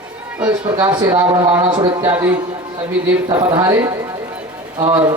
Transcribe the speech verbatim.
तो इस प्रकार से रावण बाणासुर इत्यादि सभी देवता पधारे और